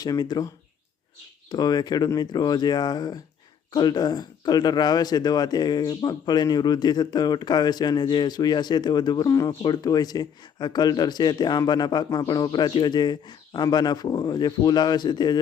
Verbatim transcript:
છે મિત્રો। તો હવે ખેડૂત મિત્રો જે આ કલ્ટર કલ્ટર આવે છે દવા તે મગફળીની વૃદ્ધિ થતાં અટકાવે છે અને જે સૂયા છે તે વધુ પ્રમાણમાં ફોડતું હોય છે। આ કલ્ટર છે તે આંબાના પાકમાં પણ વપરાતી હોય। જે આંબાના જે ફૂલ આવે છે તે